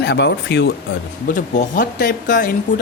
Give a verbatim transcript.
about few बोलते बहुत type का इनपुट